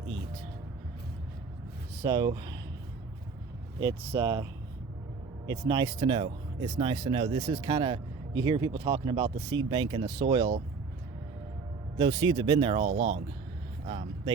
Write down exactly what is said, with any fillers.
eat. So it's uh, it's nice to know. It's nice to know. This is kind of, you hear people talking about the seed bank in the soil. Those seeds have been there all along. Um, they